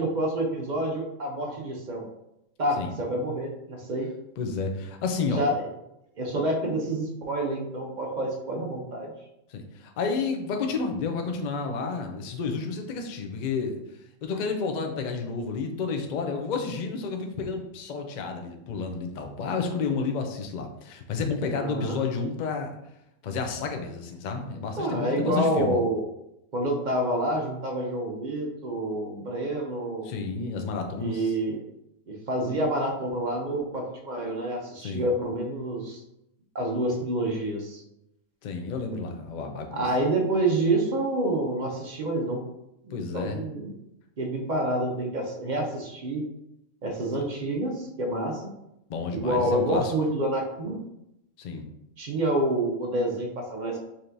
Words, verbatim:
No próximo episódio, a morte de Sam. Tá, Sim. Sam vai morrer, já sei. Pois é. Assim, já, ó. Eu sou da época desses spoilers, então pode falar spoiler à vontade. Sim. Aí vai continuar, entendeu? Vai continuar lá. Esses dois últimos você tem que assistir, porque eu tô querendo voltar a pegar de novo ali toda a história. Eu vou assistindo, só que eu fico pegando salteada ali, pulando ali e tal. Ah, eu escolhi um ali e assisto lá. Mas é bom pegar do episódio um pra fazer a saga mesmo, assim, sabe? É bastante ah, tempo, é igual bastante filme. Quando eu tava lá, juntava João Vitor, Breno. Sim, as maratonas. E, e fazia a maratona lá no quatro de maio, né? Assistia Sim. pelo menos as duas trilogias. Sim, eu lembro lá. Aí depois disso eu não assisti mais não. Pois então, é. Fiquei bem parado, eu tenho que reassistir essas antigas, que é massa. Bom demais. Igual, eu gosto muito do Anakin. Sim. Tinha o, o desenho passado na